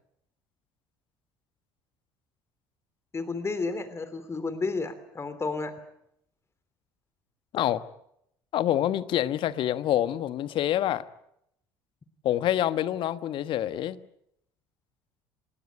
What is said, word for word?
คือคุณดื้อเนี่ยคือคือคนดื้ออ่ะเอาตรงอ่ะเอ้าเอาผมก็มีเกียรติมีศักดิ์ศรีของผมผมเป็นเชฟอ่ะผมแค่ยอมเป็นลูกน้องคุณเฉย